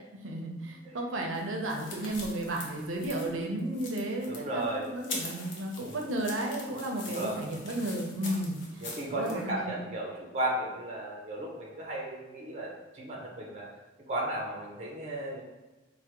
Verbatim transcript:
Không phải là đơn giản tự nhiên một người bạn để giới thiệu đến như thế. Đúng rồi. Có thể là cũng bất ngờ đấy, cũng là một cái trải nghiệm bất ngờ. Ừ. Nhiều khi có những cái cảm nhận kiểu chủ quan, kiểu như là nhiều lúc mình cứ hay nghĩ là chính bản thân mình là cái quán nào mà mình thấy